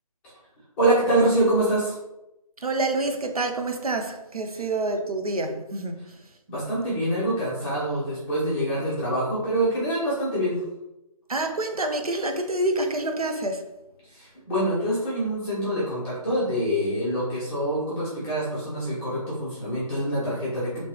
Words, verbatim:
Hola, ¿qué tal, Rocío? ¿Cómo estás? Hola Luis, ¿qué tal? ¿Cómo estás? ¿Qué ha sido de tu día? Bastante bien, algo cansado después de llegar del trabajo, pero en general bastante bien. Ah, cuéntame, ¿qué es la, ¿qué te dedicas? ¿Qué es lo que haces? Bueno, yo estoy en un centro de contacto de lo que son, cómo explicar a las personas el correcto funcionamiento de una tarjeta de crédito.